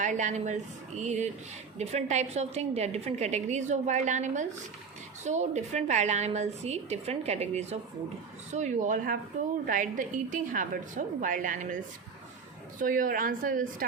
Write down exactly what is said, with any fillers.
wild animals eat different types of things. There are different categories of wild animals. So different wild animals eat different categories of food. So you all have to write the eating habits of wild animals. So your answer will start.